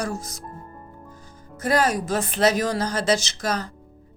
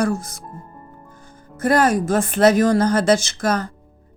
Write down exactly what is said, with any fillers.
Руску, краю благословенного дочка,